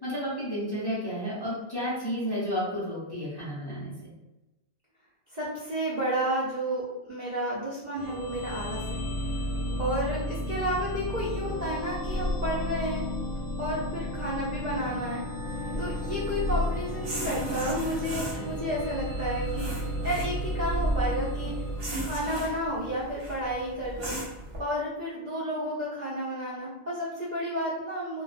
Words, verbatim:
मतलब आपकी दिनचर्या क्या है और क्या चीज़ है जो आपको रोकती है खाना बनाने से? सबसे बड़ा जो मेरा दुश्मन है वो मेरा आलस है। और इसके अलावा देखो ये होता है ना कि हम पढ़ रहे हैं और फिर खाना भी बनाना है, तो ये कोई कॉम्पिटिशन नहीं करता। मुझे मुझे ऐसा लगता है कि यार एक ही काम हो पाएगा कि खाना बनाओ या फिर पढ़ाई कर लो, और फिर दो लोगों का खाना बनाना। और सबसे बड़ी बात ना,